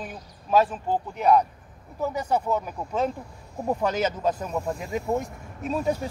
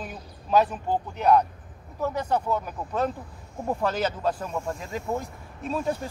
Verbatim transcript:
mais um pouco de alho. Então dessa forma que eu planto, como eu falei, a adubação vou fazer depois, e muitas pessoas